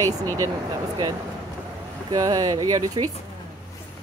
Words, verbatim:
And he didn't. That was good. Good. Are you out of treats?